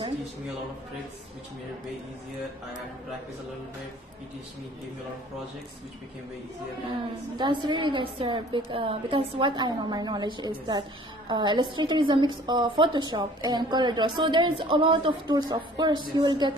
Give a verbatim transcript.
It taught me a lot of tricks which made it way easier. I had to practice a little bit. It taught me, gave me a lot of projects which became way easier. Mm, that's really good, sir. Uh, because what I know, my knowledge is yes. that uh, Illustrator is a mix of Photoshop and CorelDRAW. So there is a lot of tools. Of course, yes. you will get